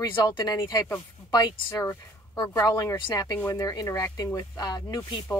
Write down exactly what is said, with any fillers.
result in any type of bites or, or growling or snapping when they're interacting with uh, new people.